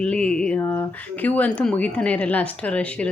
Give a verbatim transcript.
ಇಲ್ಲಿ ಕ್ಯೂ ಅಂತೂ ಮುಗಿತಾನೆ ಇರಲ್ಲ, ಅಷ್ಟು ರಶ್ ಇರುತ್ತೆ.